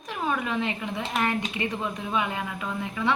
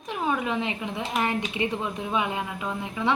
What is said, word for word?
ഒരു മോഡൽ വന്നേക്കുന്നത് ആൻറ്റിക്കിൽ ഇതുപോലത്തെ ഒരു വളയാണ് കേട്ടോ വന്നേക്കുന്നത്.